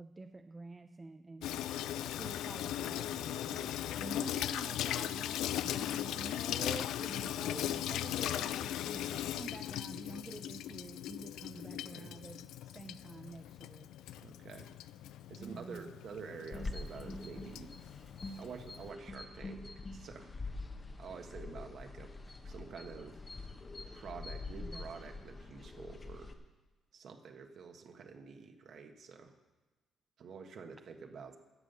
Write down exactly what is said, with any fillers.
different grants and, and okay. It's another another area I was thinking about is maybe I watch I watch Shark Tank, so I always think about like a, some kind of product, new product that's useful for something or fills some kind of need, right? So I'm always trying to think about